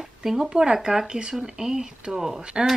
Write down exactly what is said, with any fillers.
Tengo por acá, ¿qué son estos? Ah,